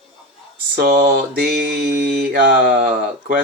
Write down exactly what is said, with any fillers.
So the uh,